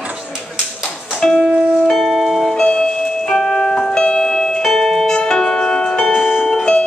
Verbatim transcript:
(no speech)